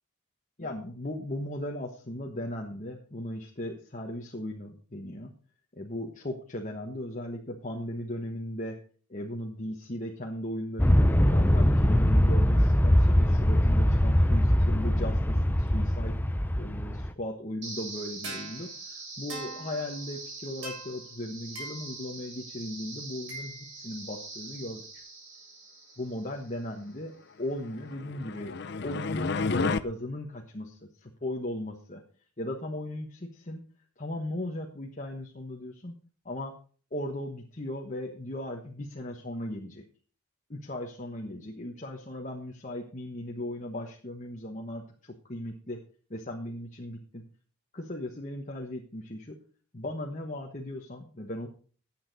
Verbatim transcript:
Yani bu, bu model aslında denendi. Buna işte servis oyunu deniyor. E, bu çokça denendi. Özellikle pandemi döneminde e, bunu D C'de kendi oyunlarında gördük. Hatta iki bin yirmi dördün on sekiz Şubat'ında çıkan Suicide, Justice League Suicide e, Squad oyunu da böyle bir oyundu. Bu hayalde fikir olarak kağıt üzerinde güzel ama uygulamaya geçirildiğinde bu oyunların hepsinin battığını gördük. Bu model denendi. Olmuyor. Dediğim gibi oyunun gazının kaçması, spoil olması ya da tam oyuna yükseksin. Tamam ne olacak bu hikayenin sonunda diyorsun ama orada o bitiyor ve diyorlar ki bir sene sonra gelecek. Üç ay sonra gelecek. E üç ay sonra ben müsait miyim? Yeni bir oyuna başlıyor muyum? Zaman artık çok kıymetli ve sen benim için bittin. Kısacası benim tercih ettiğim şey şu. Bana ne vaat ediyorsan ve ben o